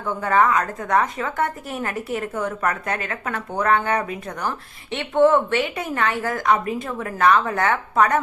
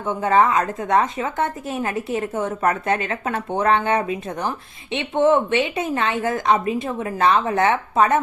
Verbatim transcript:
கொங்கரா அடுத்ததா சிவகார்த்திகேயன் நடிக்க இருக்க ஒரு படத்தை டைரக்ட் பண்ண போறாங்க அப்படின்றதும், இப்போ வேட்டை நாய்கள் அப்படின்ற ஒரு நாவலை படம்